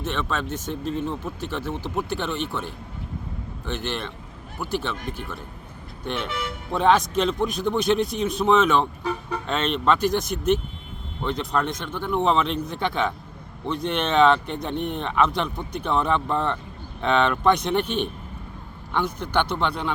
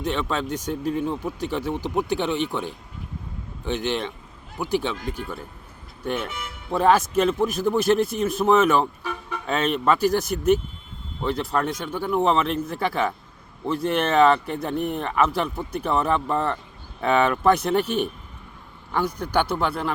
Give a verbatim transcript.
Pipe দিচ্ছে, বিভিন্ন পত্রিকা যেহেতু পত্রিকারও ই করে, ওই যে পত্রিকা বিক্রি করে। তো পরে আজকে পরিষদে বসে রয়েছি, এই সময় হলো এই বাতিজা সিদ্দিক, ওই যে ফার্নিচার দোকানে, ও আমার ইংরেজি কাকা, ওই যে কে জানি আফজাল পত্রিকা ওরা বা পাইছে নাকি, আমি তা তো বাজান